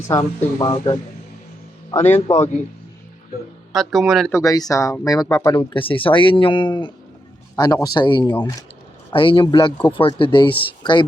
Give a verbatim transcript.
something, mga ganun. Ano yun, Pogi? Cut ko muna nito guys ha, may magpapaload kasi. So ayun yung ano ko sa inyo. Ayun yung vlog ko for today's. Kay